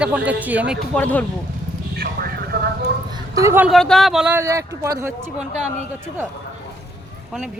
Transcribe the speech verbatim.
Phone করছি, আমি একটু পরে ধরবো। তুমি ফোন করো তো, বলো যে একটু পরে ধরছি ফোনটা, আমি করছি তো ফোনে।